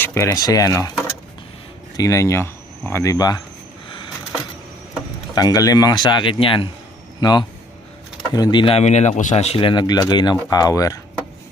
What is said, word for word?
experience yan, no? Tingnan nyo, o, diba? Tanggal yung mga sakit nyan, no? Pero hindi namin alam kung saan sila naglagay ng power.